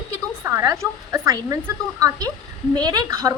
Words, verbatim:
कि तुम सारा जो असाइनमेंट है तुम आके मेरे घर